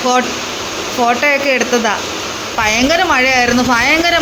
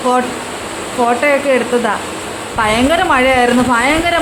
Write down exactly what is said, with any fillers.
Photo ഒക്കെ എടുത്തതാ. ഭയങ്കര മഴയായിരുന്നു, ഭയങ്കര